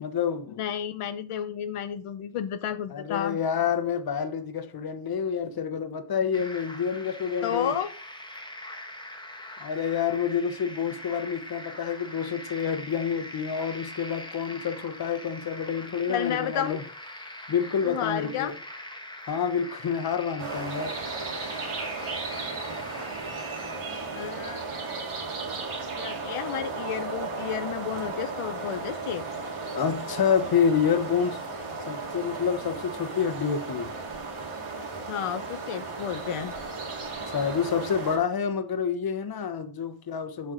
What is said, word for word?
मतलब। नहीं, मैं नहीं दूंगी, मैं नहीं दूंगी, खुद बता, खुद अरे बता। यार मैं बायोलॉजी का स्टूडेंट नहीं हूँ यार, तेरे को तो पता ही है, मैं इंजीनियरिंग का स्टूडेंट हूँ। तो अरे यार मुझे तो सिर्फ बोन्स के बारे में इतना पता है कि दो सौ छह हड्डियां ही होती हैं, और उसके बाद कौन सा छोटा है कौन सा बड़ा है थोड़ी ना चल मेरे मैं को बताऊं। मालूम। बिल्कुल तू बता हार मेरे गया। को। हाँ बिल्कुल, मैं हार मानता हूँ यार। ये होती है हमारी ईयर बोन, ईयर में बोन होती है, उसको बोलते हैं स्टेप्स। अच्छा फिर ईयर बोन्स सबसे मतलब सबसे छोटी हड्डी होती है। हाँ, उसको स्टेप्स बोलते हैं। अच्छा जो सबसे बड़ा है, मगर ये है ना, जो क्या उसे बोलते